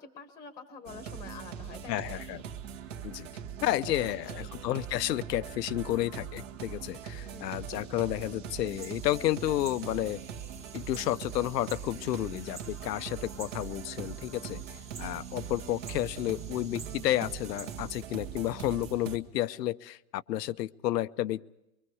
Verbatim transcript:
যে পার্সোনাল কথা বলার সময় আলাদা হয়, তাই হ্যাঁ, না? হ্যাঁ, হ্যাঁ। জি। হ্যাঁ, এই যে এখন তো অনেকে আসলে ক্যাট ফিশিং করেই থাকে। ঠিক আছে? আ যার কারণে দেখা যাচ্ছে এটাও কিন্তু মানে একটু সচেতন হওয়াটা খুব জরুরি যে আপনি কার সাথে কথা বলছেন। ঠিক আছে? আ অপর পক্ষে আসলে ওই ব্যক্তিটাই আছে না আছে কিনা কিংবা অন্য কোনো ব্যক্তি আসলে আপনার সাথে কোনো একটা ব্যক্তি